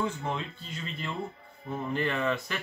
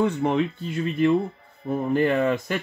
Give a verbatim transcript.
Moi, huit petits jeux vidéo, on est à sept.